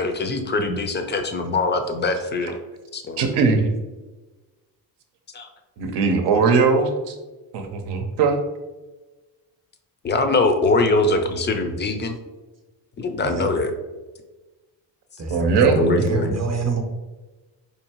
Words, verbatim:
Because he's pretty decent catching the ball out the backfield. So. Gee. You eating Oreos? Mm-hmm. Okay. Y'all know Oreos are considered vegan? You did not know that. Oh, yeah. Oreo animal.